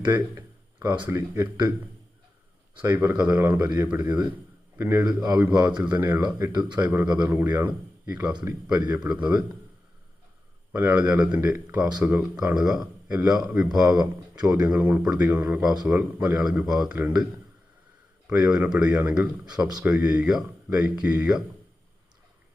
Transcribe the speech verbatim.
ഇന്നത്തെ ക്ലാസ്സിൽ എട്ട് സൈബർ കഥകളാണ് പരിചയപ്പെടുത്തിയത്. പിന്നീട് ആ വിഭാഗത്തിൽ തന്നെയുള്ള എട്ട് സൈബർ കഥകൾ കൂടിയാണ് ഈ ക്ലാസ്സിൽ പരിചയപ്പെടുത്തുന്നത്. മലയാള ജാലത്തിൻ്റെ ക്ലാസ്സുകൾ കാണുക. എല്ലാ വിഭാഗം ചോദ്യങ്ങളും ഉൾപ്പെടുത്തിക്കൊണ്ടുള്ള ക്ലാസ്സുകൾ മലയാള വിഭാഗത്തിലുണ്ട്. പ്രയോജനപ്പെടുകയാണെങ്കിൽ സബ്സ്ക്രൈബ് ചെയ്യുക, ലൈക്ക് ചെയ്യുക.